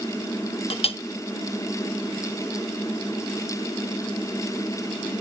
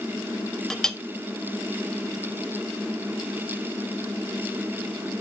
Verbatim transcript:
(no speech)